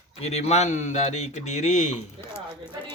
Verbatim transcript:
Kiriman dari Kediri.